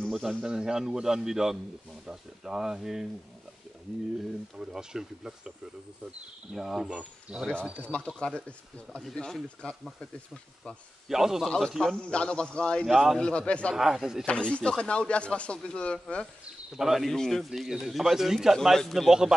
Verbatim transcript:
Du musst dann nachher nur dann wieder, jetzt machen wir das ja dahin, das ja hier hin. Aber du hast schön viel Platz dafür, das ist halt ja prima. Ja, aber das, das macht doch gerade, also ich finde, das gerade macht das macht Spaß. Die Ausrüstung sortieren. Da noch was rein, ja, ein bisschen verbessern. Ja, das ist, schon das ist doch genau das, was so ein bisschen... Ne? Aber, aber es liegt halt meistens eine Woche bei